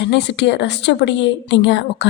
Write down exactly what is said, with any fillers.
சென்னை சிட்டியை ரசித்தபடியே நீங்கள் உட்காந்து